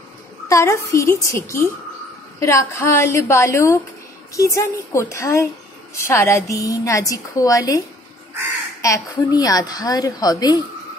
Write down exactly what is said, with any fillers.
তারা ফিরেছে কি? রাখাল বালক কি জানি কোথায় সারাদিন আজি খোয়ালে। এখনই আধার হবে